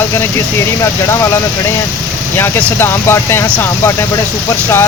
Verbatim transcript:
जिस एरिया में आप जड़ा वाला में खड़े हैं, यहाँ के सदाम भट्ट हैं, हसाम भट्ट हैं, बड़े सुपरस्टार